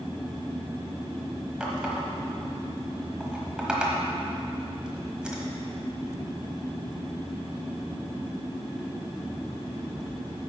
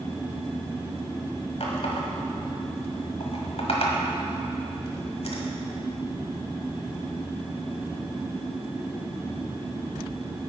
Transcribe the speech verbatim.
(no speech)